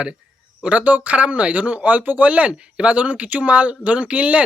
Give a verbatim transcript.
ওটা তো খারাপ নয়। ধরুন অল্প করলেন, এবার ধরুন কিছু মাল ধরুন কিনলেন,